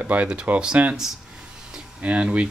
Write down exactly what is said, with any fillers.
by the twelve cents, and we